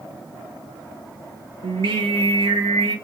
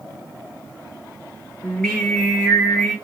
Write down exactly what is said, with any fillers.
Miri.